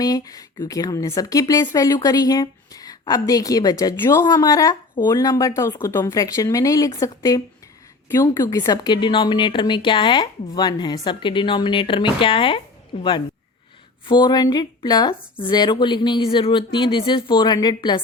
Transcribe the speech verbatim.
में, क्योंकि हमने सबकी प्लेस वैल्यू करी है। अब देखिए बच्चा, जो हमारा होल नंबर था उसको तो हम फ्रैक्शन में नहीं लिख सकते, क्यों? क्योंकि सबके डिनोमिनेटर में क्या है? वन है। सबके डिनोमिनेटर में क्या है? One. Four hundred plus, zero को लिखने की जरूरत नहीं है, this is four hundred plus